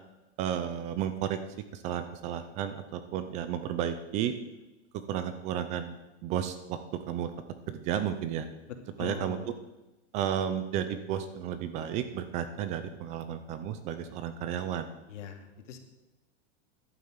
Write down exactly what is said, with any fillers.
eee, mengkoreksi kesalahan-kesalahan ataupun ya memperbaiki kekurangan-kekurangan bos waktu kamu tempat kerja mungkin ya, supaya kamu tuh, Betul. mmm, jadi bos yang lebih baik berkaca dari pengalaman kamu sebagai seorang karyawan. Iya, itu